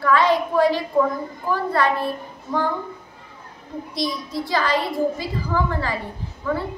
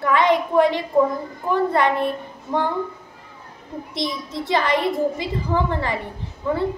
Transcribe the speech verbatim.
काय ऐकू आले कोण कोण जाणे. मग ती तिची आई झोपेत ह म्हणाली म्हणून